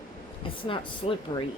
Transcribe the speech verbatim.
It's not slippery.